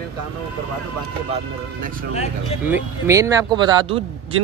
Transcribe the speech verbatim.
काम है वो करवा दो, बाकी बाद में नेक्स्ट राउंड निकल। मेन मैं आपको बता दूं, जिन